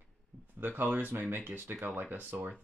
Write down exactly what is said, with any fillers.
The colors may make it stick out like a sore